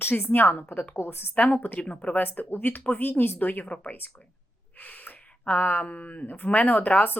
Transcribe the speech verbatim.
вітчизняну податкову систему потрібно привести у відповідність до європейської. В мене одразу